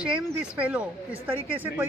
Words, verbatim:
Shem this fellow. इस तरीके से कोई